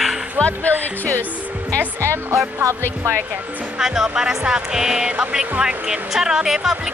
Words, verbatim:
What will you choose? S M or public market? Ano, para sa akin, public market. Charot, eh, public